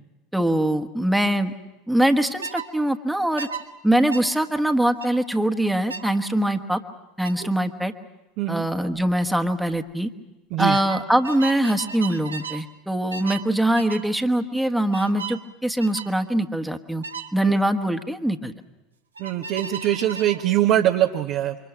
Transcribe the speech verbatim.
तो मैं मैं डिस्टेंस रखती हूँ अपना और मैंने गुस्सा करना बहुत पहले छोड़ दिया है थैंक्स टू माय पप, थैंक्स टू माय पेट हुँ, हुँ। अ, जो मैं सालों पहले थी। अ, जी। अब मैं हँसती हूँ लोगों पे, तो मेरे को जहाँ इरिटेशन होती है वहाँ वहाँ मैं चुपके से मुस्कुरा के निकल जाती हूँ। हुँ। धन्यवाद बोल के निकल जा हुँ, कि इन सिचुएशंस में एक ह्यूमर डेवलप हो गया है।